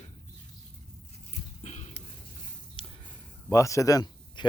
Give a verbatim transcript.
Bahçeden